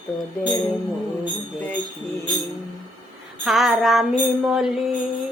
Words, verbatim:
তোদের মুখ দেখি হারামি মলি।